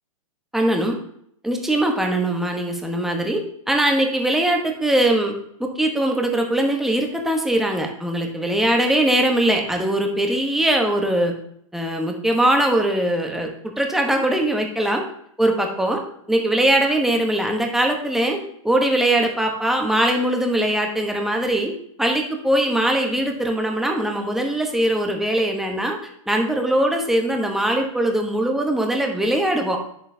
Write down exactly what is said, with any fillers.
பண்ணணும். நிச்சயமா பண்ணணும்மா, நீங்க சொன்ன மாதிரி. ஆனா, அன்னைக்கு விளையாட்டுக்கு முக்கியத்துவம் குடுக்குற குழந்தைகள் இருக்கத்தான் செய்றாங்க. அவங்களுக்கு விளையாடவே நேரம் இல்ல. அது ஒரு பெரிய ஒரு அ முக்கியமான ஒரு அ குற்றச்சாட்டா கூட இங்க வைக்கலாம். ஒரு பக்கம். இன்னைக்கு விளையாடவே நேரம் இல்ல. அந்த காலத்தில "ஓடி விளையாடு பாப்பா, மாலை முழுதும் விளையாட்டுங்கிற" மாதிரி பள்ளிக்கு போய் மாலை வீடு திரும்புனோம்னா, நம்ம முதல்ல செய்ற ஒரு வேலை என்னன்னா, நண்பர்களோட சேர்ந்து அந்த மாலை பொழுது முழுவதும் முதல்ல விளையாடுவோம்.